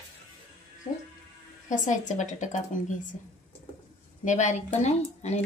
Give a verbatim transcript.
ह्या साईजचं बटाटा कापून घ्यायचं, लय बारीक पण नाही आणि